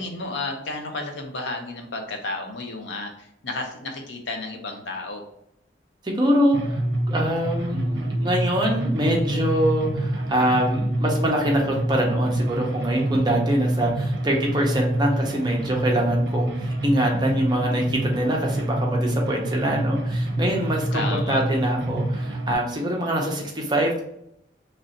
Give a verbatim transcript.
Tingin mo, ah, gaano kalaking bahagi ng pagkatao mo yung, ah, nakaki nakikita ng ibang tao? Siguro, um, ngayon medyo, um, mas malaki na kumpara noon siguro kung ngayon kung dati nasa thirty percent lang kasi medyo kailangan kong ingatan yung mga nakikita nila kasi baka ma-disappoint sila 'no. Ngayon mas Oo. komportable na ako, ah, siguro mga nasa sixty five